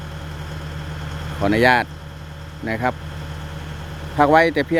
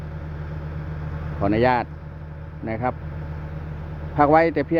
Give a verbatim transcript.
ขออนุญาตนะครับพักไว้แต่เพียง